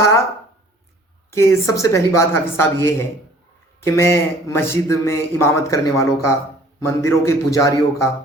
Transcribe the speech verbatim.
कहा कि सबसे पहली बात हाफिज साहब ये है कि मैं मस्जिद में इमामत करने वालों का, मंदिरों के पुजारियों का